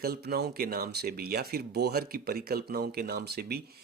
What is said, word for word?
कल्पनाओं के नाम से भी या फिर बोहर की परिकल्पनाओं के नाम से भी